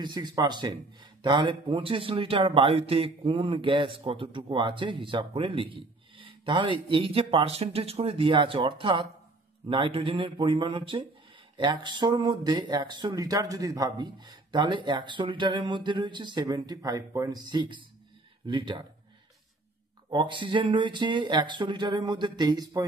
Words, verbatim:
Six percent, তাহলে পঁচিশ litre বায়ুতে কোন গ্যাস কতটুকু আছে হিসাব করে লিখি। তাহলে এই যে পার্সেন্টেজ করে দেওয়া আছে, অর্থাৎ নাইট্রোজেনের পরিমাণ হচ্ছে একশোর মধ্যে একশো লিটার যদি ভাবি, তাহলে একশো লিটারের মধ্যে রয়েছে seventy five point six litre. Oxygen রয়েছে একশো লিটারের মধ্যে তেইশ পয়েন্ট